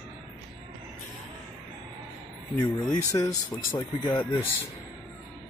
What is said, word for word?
New releases. Looks like we got this